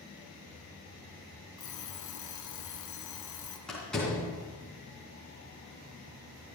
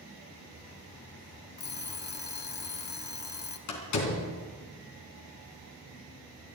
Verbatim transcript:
(no speech)